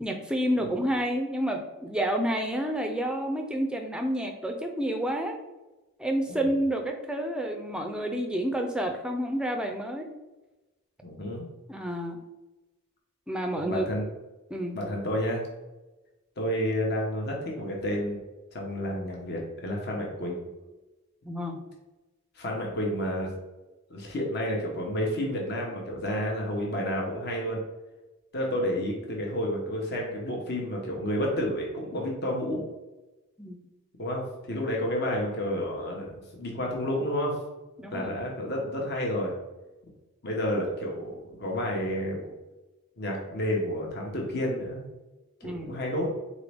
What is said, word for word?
nhạc phim rồi cũng hay. Nhưng mà dạo này á, là do mấy chương trình âm nhạc tổ chức nhiều quá, em xin rồi các thứ, rồi mọi người đi diễn concert không không ra bài mới. Ừ. À, mà mọi bản người thân ừ. bản thân tôi nhá, tôi đang rất thích một cái tên trong làng nhạc Việt, đấy là Phan Mạnh Quỳnh. Ờ. Phan Mạnh Quỳnh mà hiện nay là kiểu có mấy phim Việt Nam mà kiểu ra là hầu như bài nào cũng hay luôn. Tức là tôi để ý từ cái hồi mà tôi xem cái bộ phim mà kiểu Người Bất Tử ấy cũng có Victor Vũ, Ừ. đúng không? Thì lúc đấy có cái bài mà kiểu ờ, đi qua thung lũng đúng không? Đúng Là rồi. đã rất rất hay rồi. Bây giờ là kiểu có bài nhạc nền của Thám Tử Kiên nữa, Ừ. cũng hay nốt.